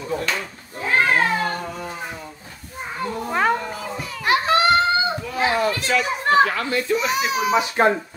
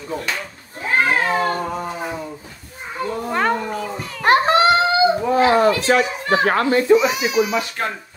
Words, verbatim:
Go. واو ميمي. واو. ده في عم انت واختك والمشكل.